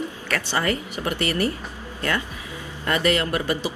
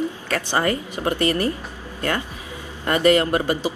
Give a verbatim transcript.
cat's eye seperti ini ya. Ada yang berbentuk